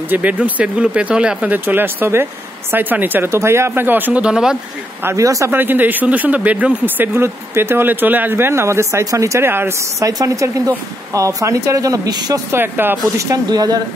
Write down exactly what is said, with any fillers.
যে বেডরুম সেটগুলো পেতে হলে আপনাদের চলে আসতে হবে সাইদ ফার্নিচারে। তো ভাইয়া আপনাকে অসংখ্য ধন্যবাদ। আর ভিউয়ার্স আপনারা কিন্তু এই সুন্দর সুন্দর বেডরুম সেটগুলো পেতে হলে চলে আসবেন আমাদের সাইদ ফার্নিচারে। আর সাইদ ফার্নিচার কিন্তু ফার্নিচারের জন্য বিশ্বস্ত একটা প্রতিষ্ঠান। দুই হাজার